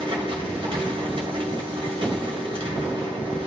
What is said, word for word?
(no speech)